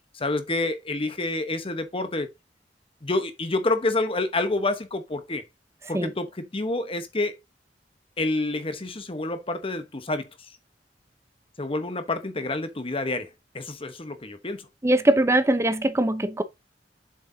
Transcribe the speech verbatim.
¿Sabes qué? Elige ese deporte. Yo, y yo creo que es algo, algo básico, ¿por qué? Porque Sí. tu objetivo es que el ejercicio se vuelva parte de tus hábitos, se vuelva una parte integral de tu vida diaria. Eso es eso es lo que yo pienso. Y es que primero tendrías que como que co